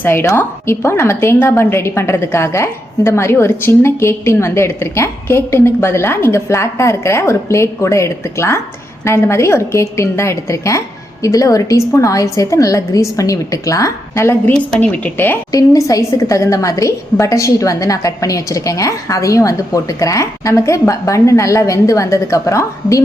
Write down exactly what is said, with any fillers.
ஆயிடும். இப்போ நம்ம தேங்காய் பன் ரெடி பண்றதுக்காக இந்த மாதிரி ஒரு சின்ன கேக் டின் வந்து எடுத்திருக்கேன். கேக் டின்னுக்கு பதிலாக நீங்க ஃபிளாட்டா இருக்கிற ஒரு பிளேட் கூட எடுத்துக்கலாம். நான் இந்த மாதிரி ஒரு கேக் டின் தான் எடுத்திருக்கேன். இதுல ஒரு டீஸ்பூன் ஆயில் சேர்த்து நல்லா கிரீஸ் பண்ணி விட்டுக்கலாம். நல்லா கிரீஸ் பண்ணி விட்டுட்டு டின்னு சைஸுக்கு தகுந்த மாதிரி பட்டர் ஷீட் வந்து நான் கட் பண்ணி வச்சிருக்கேங்க. அதையும் வந்து போட்டுக்கிறேன். நமக்கு பன்னு நல்லா வெந்து வந்ததுக்கு அப்புறம்